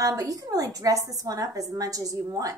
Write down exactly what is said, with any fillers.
Um, but you can really dress this one up as much as you want.